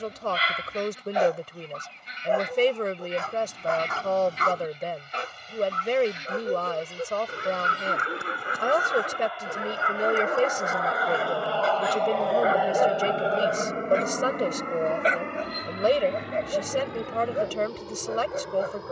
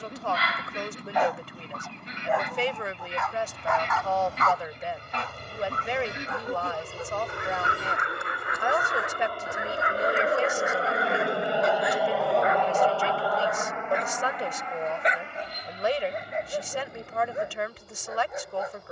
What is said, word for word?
talk with a closed window between us, and were favorably impressed by our tall brother Ben, who had very blue eyes and soft brown hair. I also expected to meet familiar faces in the corridor, which had been the home of Mister Jacob Leese, or the Sunday School oftener, and later she sent me part of the term to the Select School for